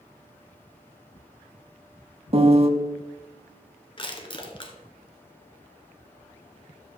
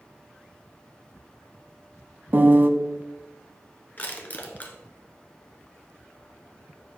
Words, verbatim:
(no speech)